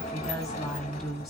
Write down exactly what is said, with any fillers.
He does lie and do